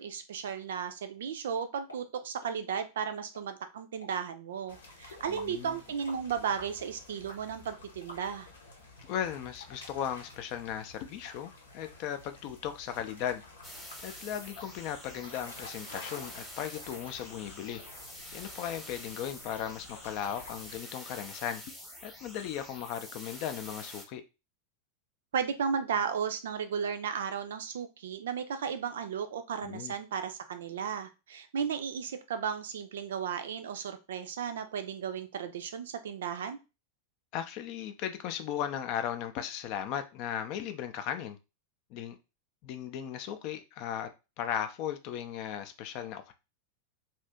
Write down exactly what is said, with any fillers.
espesyal na serbisyo o pagtutok sa kalidad para mas tumatak ang tindahan mo? Alin dito ang tingin mong babagay sa estilo mo ng pagtitinda? Well, mas gusto ko ang espesyal na serbisyo at ah, pagtutok sa kalidad. At lagi kong pinapaganda ang presentasyon at pakikitungo sa bumibili. E ano pa kayang pwedeng gawin para mas mapalawak ang ganitong karanasan at madali akong makarekomenda ng mga suki? Pwede kang magdaos ng regular na araw ng suki na may kakaibang alok o Hmm. karanasan para sa kanila. May naiisip ka bang simpleng gawain o sorpresa na pwedeng gawing tradisyon sa tindahan? Actually, pwede kong subukan ng araw ng pasasalamat na may libreng kakanin, ding dingding na suki, ah, at paraffol tuwing ah, espesyal na okasyon.